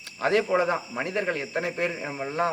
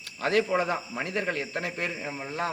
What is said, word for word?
அதே போல தான் மனிதர்கள் எத்தனை பேர் எல்லாம்